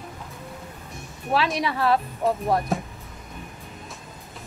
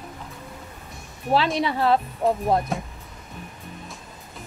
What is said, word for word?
one and a half of water.